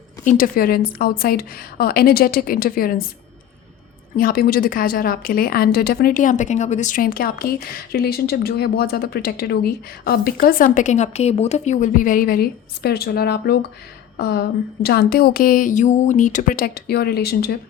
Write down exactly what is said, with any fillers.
Interference, outside energetic interference यहाँ पे मुझे दिखाया जा रहा है आपके लिए। And definitely I am picking up with strength कि आपकी रिलेशनशिप जो है बहुत ज़्यादा प्रोटेक्टेड होगी, because I am picking up के both of you will be very very spiritual, और आप लोग uh, जानते हो कि you need to protect your relationship.